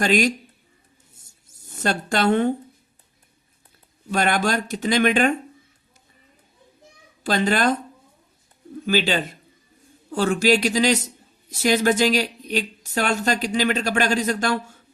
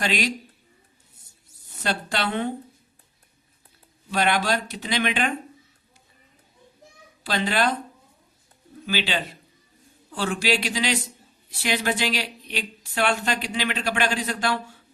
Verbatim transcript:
खरीद सकता हूँ बराबर कितने मीटर, पंद्रह मीटर। और रुपये कितने शेष बचेंगे, एक सवाल था कितने मीटर कपड़ा खरीद सकता हूँ,